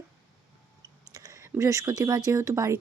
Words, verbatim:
বৃহস্পতিবার যেহেতু বাড়ি